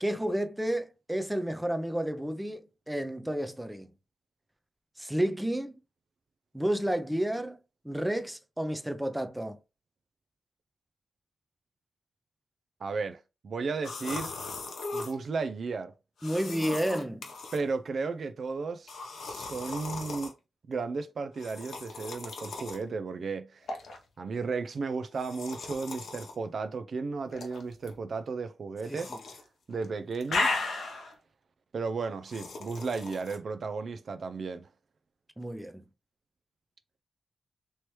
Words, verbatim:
¿Qué juguete es el mejor amigo de Woody en Toy Story? ¿Slinky, Buzz Lightyear, Rex o míster Potato? A ver, voy a decir Buzz Lightyear. Muy bien. Pero creo que todos son grandes partidarios de ser el mejor juguete, porque a mí Rex me gustaba mucho, míster Potato. ¿Quién no ha tenido míster Potato de juguete de pequeño? Pero bueno, sí, Buzz Lightyear, el protagonista también. Muy bien.